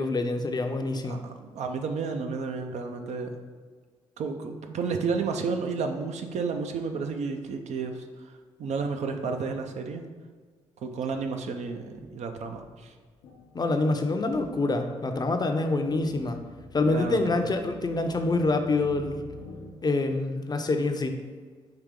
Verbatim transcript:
of Legends sería buenísimo. A, a mí también, a mí también, realmente. Como- como- por el estilo de animación y la música, la música me parece que, que- que es una de las mejores partes de la serie, con, con la animación y, y la trama. No, la animación es una locura. La trama también es buenísima. Realmente te Claro. engancha, te engancha muy rápido el- eh, la serie en sí.